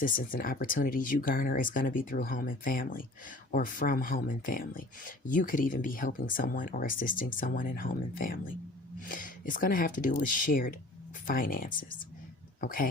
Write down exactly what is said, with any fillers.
assistance and opportunities you garner is going to be through home and family or from home and family. You could even be helping someone or assisting someone in home and family. It's going to have to do with shared finances, okay?